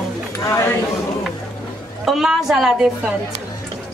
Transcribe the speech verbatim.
Hommage à la défunte.